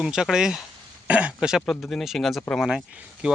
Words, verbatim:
तुमच्याकडे कशा पद्धतीने शेंगाचं प्रमाण आहे किंवा